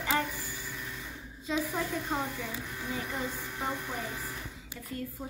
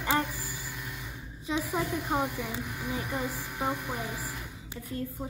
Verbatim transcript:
acts just like a cauldron, and it goes both ways. If you flip